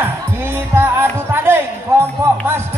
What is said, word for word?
Kita adu tanding kelompok Mas